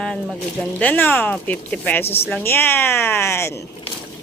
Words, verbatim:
Magaganda na. fifty pesos lang yan.